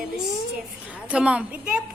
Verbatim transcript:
Tamam. Bir de